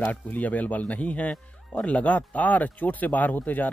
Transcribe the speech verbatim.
Virat Kohli available नहीं है और लगातार चोट से बाहर होते जा रहे हैं।